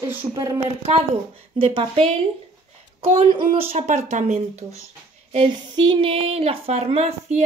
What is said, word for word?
el supermercado de papel con unos apartamentos, el cine, la farmacia.